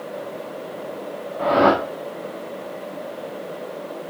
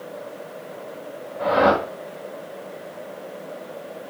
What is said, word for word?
(no speech)